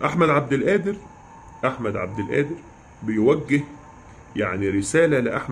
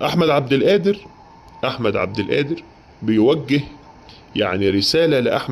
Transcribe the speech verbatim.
أحمد عبد القادر أحمد عبد القادر بيوجه يعني رسالة لأحمد